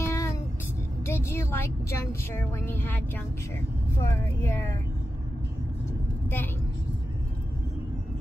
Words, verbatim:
And did you like Juncture when you had Juncture for your thing?